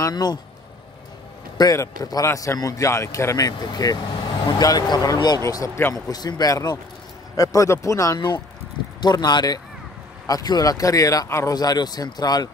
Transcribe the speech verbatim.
anno per prepararsi al mondiale, chiaramente, che il mondiale che avrà luogo, lo sappiamo, questo inverno, e poi dopo un anno tornare a chiudere la carriera a Rosario Central.